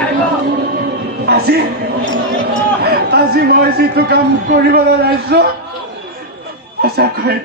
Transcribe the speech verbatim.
আজি আজি মই যিটো কাম কৰিবলৈ ওলাইছো সঁচাকৈ